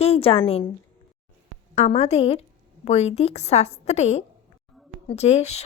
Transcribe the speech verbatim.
প্রত্যেকেই জানেন। আমাদের বৈদিক শাস্ত্রে যে